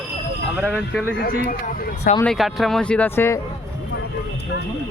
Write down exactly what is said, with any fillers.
আমরা এখন চলে এসেছি, সামনেই কাটরা মসজিদ আছে।